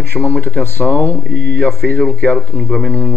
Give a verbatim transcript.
chama muita atenção, e a phaser eu não quero também não